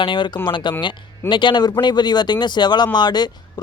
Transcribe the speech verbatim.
அனைவருக்கும் வணக்கம்ங்க. இன்றைக்கான விற்பனை பதிவு பார்த்திங்கன்னா செவல மாடு